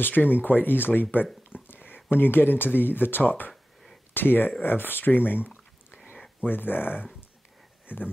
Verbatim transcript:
streaming quite easily, but when you get into the, the top tier of streaming with uh,